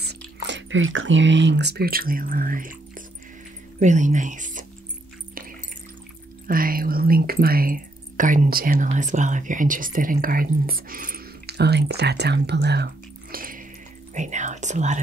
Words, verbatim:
Very clearing, spiritually aligned. Really nice. I will link my garden channel as well if you're interested in gardens. I'll link that down below. Right now it's a lot of